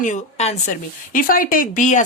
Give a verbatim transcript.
you answer me. If I take B as